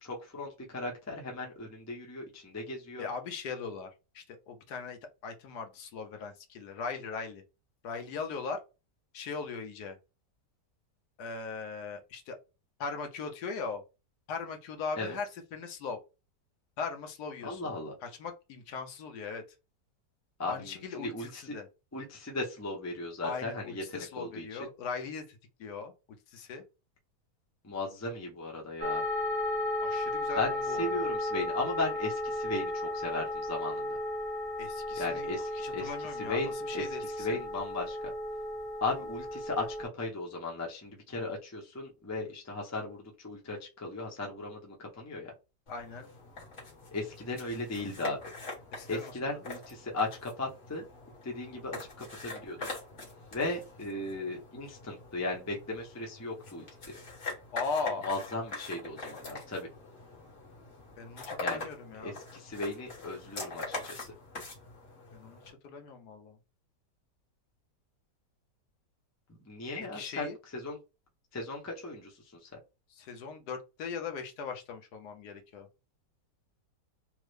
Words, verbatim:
çok front bir karakter. Hemen önünde yürüyor, içinde E geziyor. abi şey alıyorlar. İşte o bir tane it- item vardı slow veren skill'le. Riley Riley. Riley'yi alıyorlar. Şey oluyor iyice. Ee, işte perma Q atıyor ya o. Perma Q'da abi her Evet. seferinde slow. Perma slow Allah yiyorsun. Allah. Kaçmak imkansız oluyor evet. Aynı Abi şekilde şimdi ultisi ultisi de. ultisi de slow veriyor zaten. Aynen Hani ultisi de yetenek slow olduğu veriyor. için. Riley'i de tetikliyor ultisi. Muazzam iyi bu arada ya. Aşırı güzel Ben bir combo. seviyorum Swain'i ama ben eski Swain'i çok severdim zamanında. Yani Eskisini hiç eski eski hatırlamıyorum ya. Swain Nasıl bir şeydi eski eskisi? Swain bambaşka. Abi ultisi aç kapaydı o zamanlar. Şimdi bir kere açıyorsun ve işte hasar vurdukça ulti açık kalıyor. Hasar vuramadı mı kapanıyor ya. Aynen. Eskiden öyle değildi abi. Eskiden nasıl? Eskiden ultisi aç kapattı. Dediğin gibi açıp kapatabiliyordu. Ve e, instant'tı yani bekleme süresi yoktu ultisi. Aa, Muazzam bir şeydi o zamanlar tabii. ben onu hiç Yani hatırlamıyorum ya. eski Swain'i özlüyorum açıkçası. Ben onu hiç hatırlamıyorum valla. Niye ya? Peki Sen şeyi sezon sezon kaç oyuncususun sen? sezon dörtte ya da beşte başlamış olmam gerekiyor.